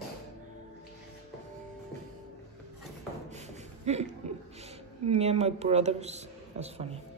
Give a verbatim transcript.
Me and my brothers. That's funny.